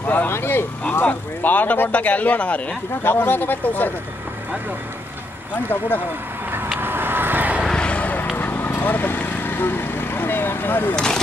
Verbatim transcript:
පාට පොඩ්ඩක් ඇල්ලුවා නම් හරිනේ. කපුඩා තමයි උසර. හරිද? මං කපුඩා කරා. අවරද? හරි.